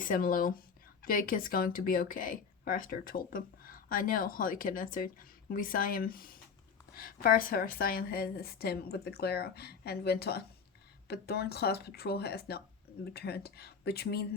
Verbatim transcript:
him, Lou. Jake is going to be okay, Forrester told them. I know, Hollykid answered. We saw him. Forrester silenced him with a glare and went on. But Thornclaw's patrol has not returned, which means